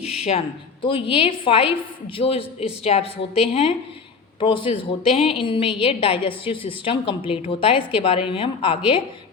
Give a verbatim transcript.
तो ये फाइव जो स्टेप्स होते हैं, प्रोसेस होते हैं, इनमें ये डाइजेस्टिव सिस्टम कंप्लीट होता है। इसके बारे में हम आगे